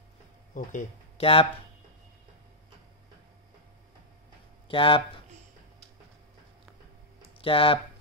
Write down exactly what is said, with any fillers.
Okay, cap, cap, cap,